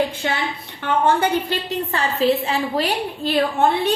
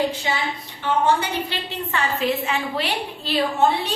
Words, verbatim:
reflection uh, on the reflecting surface, and when uh, only